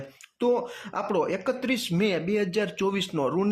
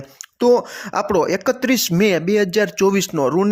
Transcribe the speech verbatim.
તો આપણો એકત્રીસ મે બે હજાર ચોવીસનો રૂ